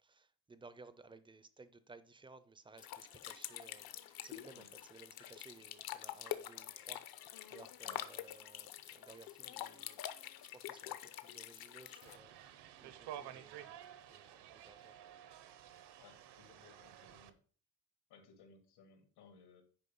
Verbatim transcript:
des burgers de- avec des steaks de taille différente, mais ça reste des steaks hachés. euh, c'est les mêmes en fait, c'est les mêmes steaks hachés. Il y en a un, deux ou trois. Alors que euh, Burger King, ils- je pense qu'ils sont un peu plus originaux sur. euh, There's twelve, I need three. Attends, attends. Ouais, totalement, totalement. Non, mais euh,